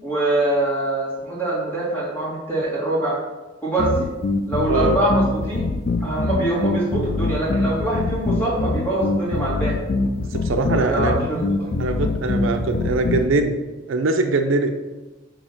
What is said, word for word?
واسمه ده المدافع اللي معاهم التا- الرابع كوبارسي. لو الاربعه مظبوطين هم بي هم بيظبطوا الدنيا، لكن لو في واحد فيهم مصاب فبيبوظ الدنيا مع الباقي. بس بصراحة ما أنا أنا بيعرفش يظبط. أنا كنت أنا بقى كنت أنا اتجننت، الناس اتجننت.